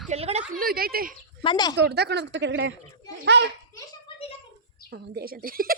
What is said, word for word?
ಕೆಳಗಡೆ ಫುಲ್ಲು ಇದೈತೆ ಬಂದೆ ದೊಡ್ಡದಾಗ ಕಾಣುತ್ತೆ ಕೆಳಗಡೆ ಹಾಯ್ ದೇಶ ಅಂತ